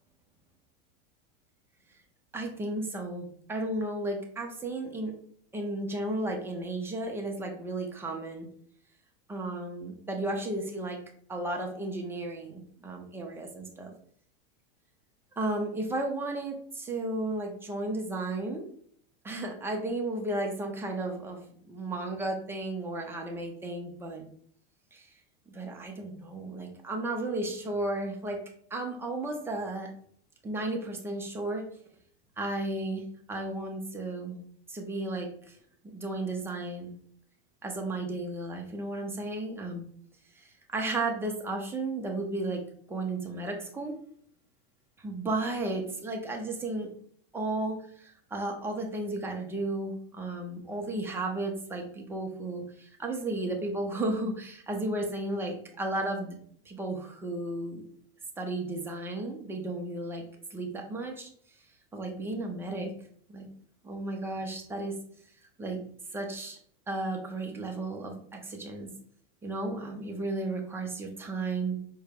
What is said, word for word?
I think so. I don't know. Like I've seen in in general, like in Asia, it is like really common um, that you actually see like a lot of engineering um, areas and stuff. Um, if I wanted to like join design, I think it would be like some kind of, of manga thing or anime thing, but but I don't know. Like I'm not really sure. Like I'm almost uh ninety percent sure I I want to to be like doing design as of my daily life. You know what I'm saying? Um, I had this option that would be like going into medic school, but like I just think all uh, all the things you gotta do, um, all the habits, like people who obviously the people who, as you were saying, like a lot of people who study design, they don't really like sleep that much, but like being a medic, like oh my gosh, that is like such a great level of exigence. You know, um, it really requires your time.